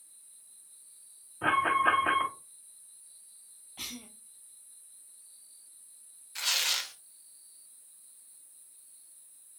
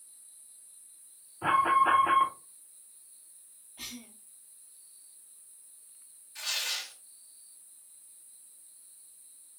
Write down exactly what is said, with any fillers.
(no speech)